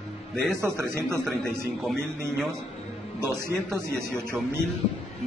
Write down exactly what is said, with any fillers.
De estos trescientos treinta y cinco mil niños, doscientos dieciocho mil